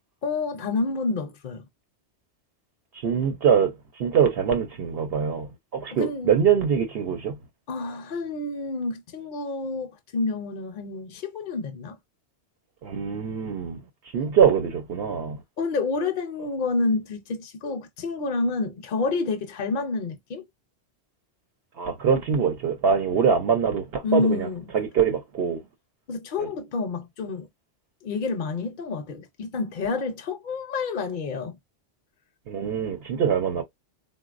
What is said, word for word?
어, 단 한 번도 없어요. 진짜, 진짜로 잘 맞는 친구인가 봐요. 혹시 그 근, 몇 년 지기 친구시죠? 아, 한, 그 친구 같은 경우는 한 십오 년 됐나? 음, 진짜 오래되셨구나. 어, 근데 오래된 거는 둘째 치고 그 친구랑은 결이 되게 잘 맞는 느낌? 아, 그런 친구가 있죠. 아니, 오래 안 만나도 딱 봐도 그냥 음, 자기 결이 맞고. 그래서 네. 처음부터 막 좀 얘기를 많이 했던 것 같아요. 일단 대화를 정말 많이 해요. 음, 진짜 잘 만나.